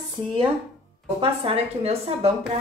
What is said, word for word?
Vou passar aqui o meu sabão para